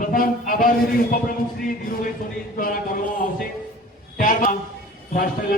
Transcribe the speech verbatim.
પ્રથમ આભાર વિધિ ઉપપ્રમુખ શ્રી ધીરુભાઈ સોની દ્વારા કરવામાં આવશે. ત્યારબાદ રાષ્ટ્ર